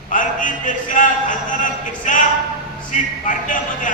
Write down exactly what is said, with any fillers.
पार्टीपेक्षा खासदारांपेक्षा seat पार्ट्यामध्ये